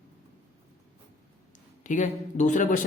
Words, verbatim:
ठीक है। दूसरा क्वेश्चन